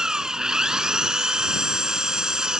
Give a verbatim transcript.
(no speech)